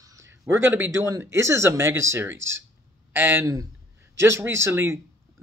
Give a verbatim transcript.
We're going to be doing, this is a mega series. And just recently,